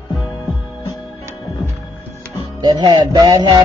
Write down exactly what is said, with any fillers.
that had bad habits